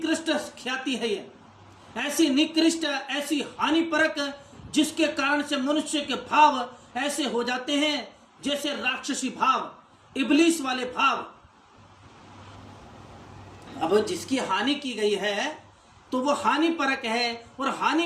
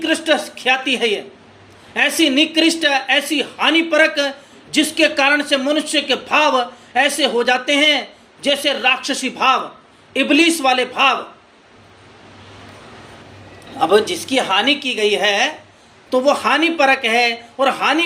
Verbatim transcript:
निकृष्ट ख्याति है ये, ऐसी निकृष्ट, ऐसी हानिपरक, जिसके कारण से मनुष्य के भाव ऐसे हो जाते हैं जैसे राक्षसी भाव, इबलीस वाले भाव। अब जिसकी हानि की गई है तो वो हानिपरक है, और हानि